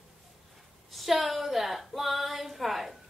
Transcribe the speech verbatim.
Show that line pride.